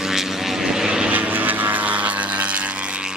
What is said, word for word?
(no speech)